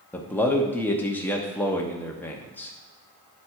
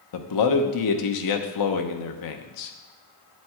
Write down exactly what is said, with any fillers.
The blood of deities yet flowing in their veins.